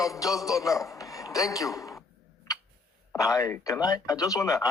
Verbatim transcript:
I've just done now. Thank you. Hi, can I? I just want to